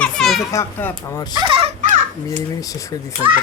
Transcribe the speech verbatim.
থাক থাক আমার মেয়ে মেয়ে শেষ করে দিয়েছে।